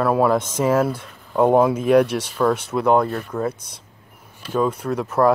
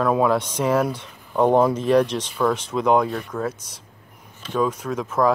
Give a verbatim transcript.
You're going to want to sand along the edges first with all your grits. Go through the process.